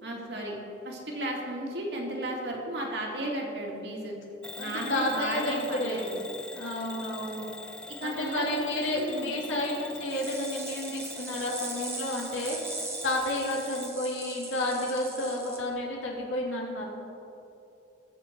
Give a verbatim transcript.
ఆ! Sorry first class నుంచి tenth class వరకు మా తాతయ్యే కట్టాడు ఫీజు. మీ నాన్న తాతయ్య బాగా కట్టాడే. అవునవును. ఇక అంటే మరి మీరే మీ సైడ్ నుంచి ఏదైనా నిర్ణయం తీసుకున్నారా ఆ సమయంలో? అంటే తాతయ్య గారు చనిపోయి ఇంట్లో ఆర్థిక స్తోమత అనేది తగ్గిపోయిందంటున్నారు.